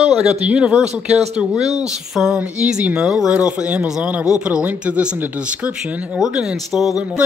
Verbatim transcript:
I got the Universal Caster wheels from EasyMow right off of Amazon. I will put a link to this in the description, and we're going to install them.